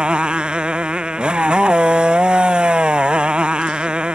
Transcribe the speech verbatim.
(no speech)